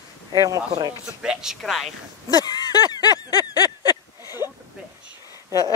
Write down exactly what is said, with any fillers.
Helemaal correct. Als we de badge krijgen. Als we de badge. Ja.